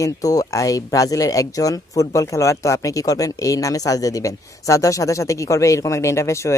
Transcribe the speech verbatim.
কিন্তু এই ব্রাজিলের একজন ফুটবল খেলোয়াড়। তো আপনি কি করবেন, এই নামে সার্চ দিয়ে দিবেন। সার্চ দেওয়ার সাথে সাথে কি করবে, এরকম একটা ইন্টারফেস